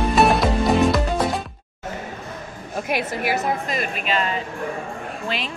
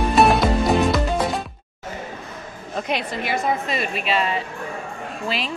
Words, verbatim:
Okay, so here's our food. We got wings.